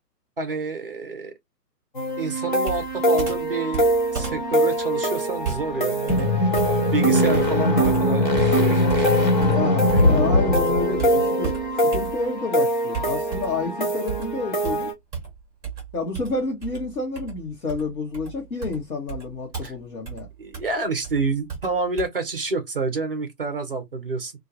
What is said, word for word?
Hani, eee, insanı muhatap aldığın bir sektörde çalışıyorsan zor ya. Hani, bilgisayar falan da kolay değil. Ya, ya, aynen öyle de işte sıkıntı orada başlıyor. Aslında I T tarafında olsaydı ya bu sefer de diğer insanların bilgisayarları bozulacak. Yine insanlarla muhatap olacağım yani. Yani işte tamamıyla kaçış yok. Sadece hani miktarı azaltabiliyorsun.